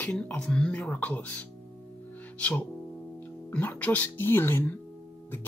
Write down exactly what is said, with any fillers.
working of miracles. So not just healing the